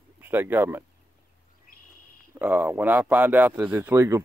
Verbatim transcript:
state government. Uh, when I find out that it's legal